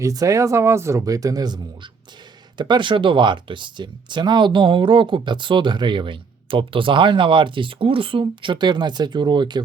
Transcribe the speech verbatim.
І це я за вас зробити не зможу. Тепер щодо вартості. Ціна одного уроку п'ятсот гривень. Тобто загальна вартість курсу чотирнадцять уроків